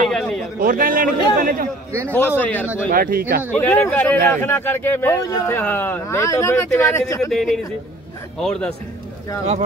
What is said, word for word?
ਹੋਰ ਤਾਂ ਲੈਣੀ ਸੀ ਪਿੰਡ ਚ ਹੋ ਸਕੇ ਯਾਰ ਕੋਈ ਬਾ ਠੀਕ ਆ ਇਹਨਾਂ ਨੇ ਘਰੇ ਰੱਖਣਾ ਕਰਕੇ ਮੈਂ ਇੱਥੇ ਹਾਂ ਨਹੀਂ ਤਾਂ ਮੈਂ ਤੇਰੇ ਦੇਣੀ ਨਹੀਂ ਸੀ ਹੋਰ ਦੱਸ